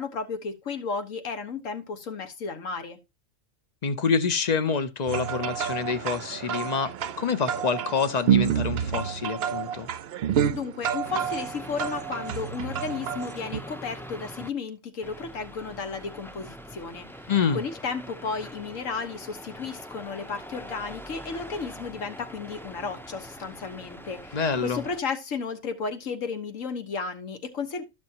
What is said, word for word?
proprio che quei luoghi erano un tempo sommersi dal mare. Mi incuriosisce molto la formazione dei fossili, ma come fa qualcosa a diventare un fossile, appunto? Dunque, un fossile si forma quando un organismo viene coperto da sedimenti che lo proteggono dalla decomposizione. Con Mm, il tempo poi i minerali sostituiscono le parti organiche e l'organismo diventa quindi una roccia sostanzialmente. Questo bello. processo inoltre può richiedere milioni di anni e conser-